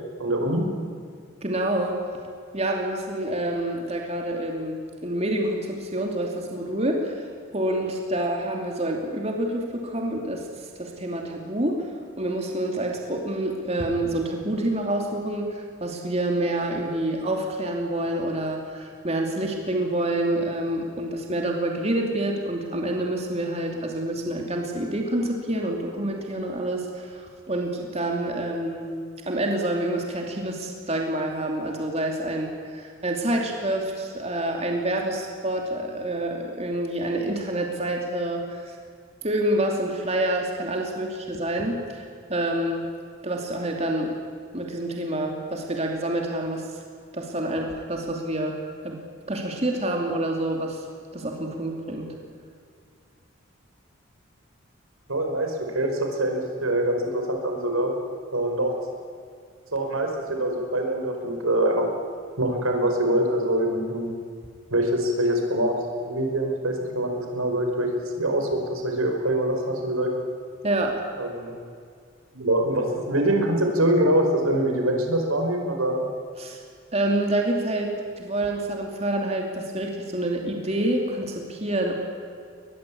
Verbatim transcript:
An der Uni? Genau. Ja, wir müssen ähm, da gerade in, in Medienkonzeption, so heißt das Modul, und da haben wir so einen Überbegriff bekommen, das ist das Thema Tabu, und wir mussten uns als Gruppen ähm, so ein Tabuthema raussuchen, was wir mehr irgendwie aufklären wollen oder mehr ans Licht bringen wollen ähm, und dass mehr darüber geredet wird, und am Ende müssen wir halt, also wir müssen eine ganze Idee konzipieren und dokumentieren und alles, und dann ähm, am Ende sollen wir irgendwas Kreatives, sag ich mal, haben, also sei es ein, eine Zeitschrift, äh, ein Werbespot, äh, irgendwie eine Internetseite, irgendwas, ein Flyer, es kann alles Mögliche sein, ähm, was halt dann mit diesem Thema, was wir da gesammelt haben, was das dann einfach das, was wir recherchiert haben oder so, was das auf den Punkt bringt. Oh, nice, okay, das hört sich eigentlich äh, ganz interessant an sogar. Aber doch, es ist auch nice, dass ihr da so brennt und äh, auch machen könnt, was ihr wollt. Also welches, welches Format, Medien, ich weiß nicht, wie man das genau sagt, welches ihr aussucht, das welche Framework das hast du gesagt. Ja. Ähm, und was ist Medienkonzeption genau? Ist das irgendwie, wie die Menschen das wahrnehmen? Oder? Ähm, da geht es halt, die wollen uns darin fördern, halt, dass wir richtig so eine Idee konzipieren